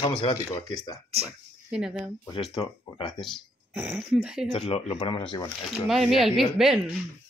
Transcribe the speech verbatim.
Vamos al ático, aquí está. Bueno, de nada. Pues esto, gracias. Entonces lo, lo ponemos así, bueno. Esto, Madre mía, el Big Ben.